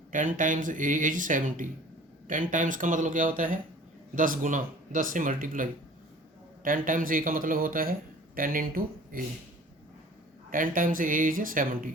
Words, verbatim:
Ten times A is seventy. Ten times का मतलब क्या होता है? दस गुना, दस से मल्टीप्लाई। टेन टाइम्स ए का मतलब होता है ten into A. Ten times A is seventy.